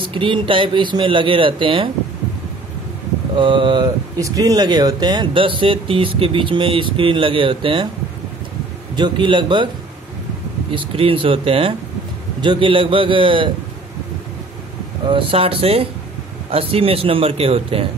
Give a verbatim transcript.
Screen type इसमें लगे रहते हैं, स्क्रीन लगे होते हैं, दस से तीस के बीच में स्क्रीन लगे होते हैं, जो कि लगभग स्क्रीन्स होते हैं जो कि लगभग साठ से अस्सी मेश नंबर के होते हैं।